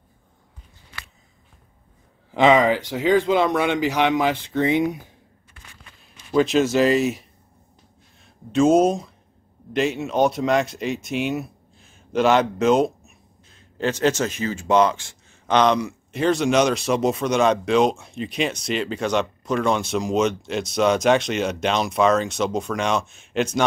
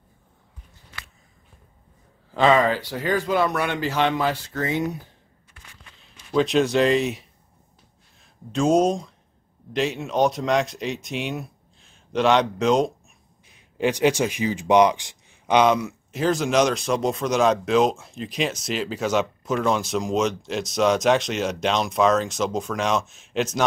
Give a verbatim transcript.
Alright, so here's what I'm running behind my screen, which is a dual Dayton Ultimax eighteen that I built. It's, it's a huge box. Um, here's another subwoofer that I built. You can't see it because I put it on some wood. It's, uh, it's actually a down firing subwoofer now. It's not